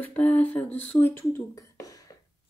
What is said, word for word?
peuvent pas faire de saut et tout, donc